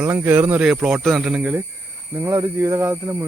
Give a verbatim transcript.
വെള്ളം കയറുന്നൊരു പ്ലോട്ട് കണ്ടിട്ടുണ്ടെങ്കിൽ നിങ്ങളൊരു ജീവിതകാലത്തിന്